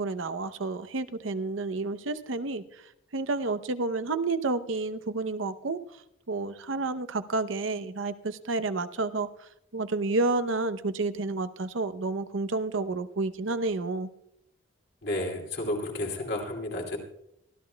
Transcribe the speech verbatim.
에 나와서 해도 되는 이런 시스템이 굉장히 어찌 보면 합리적인 부분인 것 같고 또 사람 각각의 라이프 스타일에 맞춰서 뭔가 좀 유연한 조직이 되는 것 같아서 너무 긍정적으로 보이긴 하네요. 네. 저도 그렇게 생각합니다. 이제